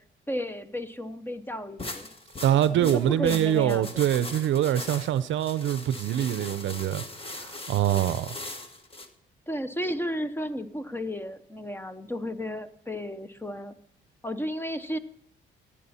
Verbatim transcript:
被被凶被教育。啊，对我们那边也有，对，就是有点像上香，就是不吉利那种感觉。哦。对，所以就是说你不可以那个样子，就会被被说，哦，就因为是